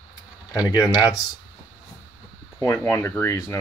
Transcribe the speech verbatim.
And again, that's zero point one degrees, no